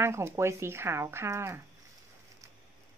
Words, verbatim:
ก้านของกล้วยสีขาวค่ะ